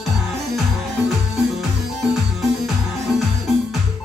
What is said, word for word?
(no speech)